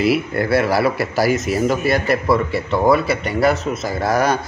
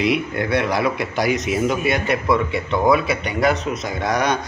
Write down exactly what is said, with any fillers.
Sí, es verdad lo que está diciendo, fíjate, porque todo el que tenga su sagrada